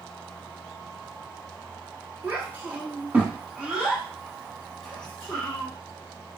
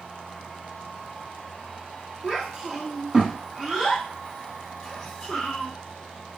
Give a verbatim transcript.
Nothing.